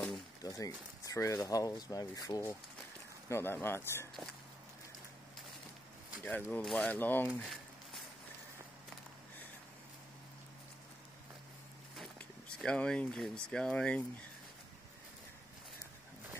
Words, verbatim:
I think three of the holes, maybe four, not that much. Goes all the way along. Keeps going, keeps going.